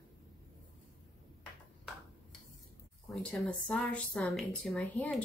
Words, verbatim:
Going to massage some into my hand